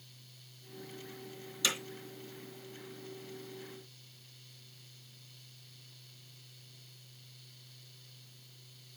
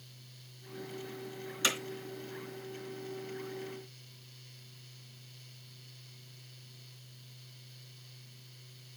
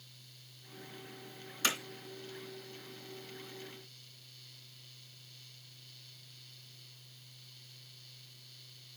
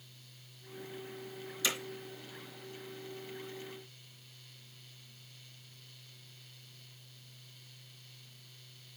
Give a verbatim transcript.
(no speech)